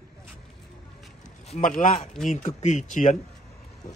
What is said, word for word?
Mặt lạ nhìn cực kỳ chiến.